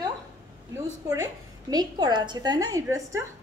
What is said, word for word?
Loose করে make করা আছে, তাই না এই ড্রেসটা?